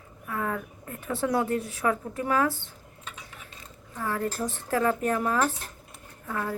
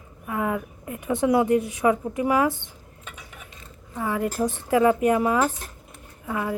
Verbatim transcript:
আর এটা হচ্ছে নদীর সরপুঁটি মাছ, আর এটা হচ্ছে তেলাপিয়া মাছ, আর